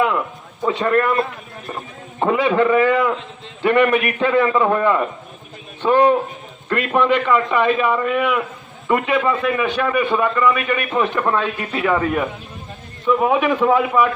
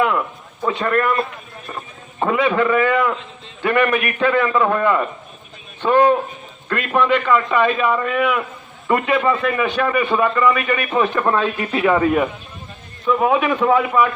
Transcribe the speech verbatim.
ਉਹ ਸ਼ਰੇਆਮ ਖੁੱਲੇ ਫਿਰ ਰਹੇ ਆ ਜਿਵੇਂ ਮਜੀਠੇ ਦੇ ਅੰਦਰ ਹੋਇਆ। ਸੋ ਗਰੀਬਾਂ ਦੇ ਘਰ ਢਾਏ ਜਾ ਰਹੇ ਆ, ਦੂਜੇ ਪਾਸੇ ਨਸ਼ਿਆਂ ਦੇ ਸੁਦਾਗਰਾਂ ਦੀ ਜਿਹੜੀ ਪੁਸ਼ਟ ਫਨਾਈ ਕੀਤੀ ਜਾ ਰਹੀ ਹੈ। ਸੋ ਬਹੁਜਨ ਸਮਾਜ ਪਾਰਟੀ